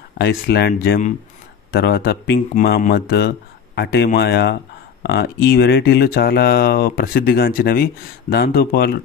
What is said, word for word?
Iceland gem, తర్వాత pink Mohammed, అటేమాయా, ఈ వెరైటీలు చాలా ప్రసిద్ధిగాంచినవి. దాంతోపాటు